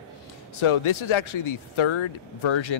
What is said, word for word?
So this is actually the third version